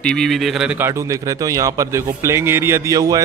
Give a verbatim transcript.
TV भी देख रहे थे, कार्टून देख रहे थे। और यहाँ पर देखो प्लेइंग एरिया दिया हुआ है।